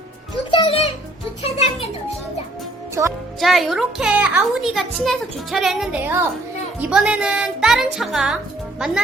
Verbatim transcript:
주차장, 주차장에도 시작. 좋아. 자, 이렇게 아우디가 친해서 주차를 했는데요. 네. 이번에는 다른 차가 만나